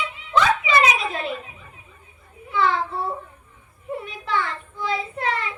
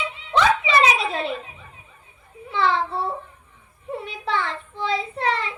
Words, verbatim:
উঠলো নাকি জোরে? মা গো, তুমি পাঁচ পয়সায়